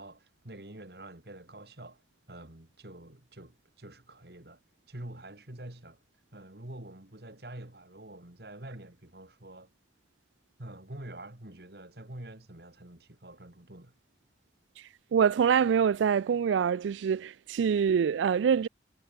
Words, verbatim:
那个音乐能让你变得高效，嗯，就就就是可以的。其实我还是在想，嗯，如果我们不在家里的话，如果我们在外面，比方说，嗯，公园儿，你觉得在公园怎么样才能提高专注度呢？我从来没有在公园儿就是去呃认真。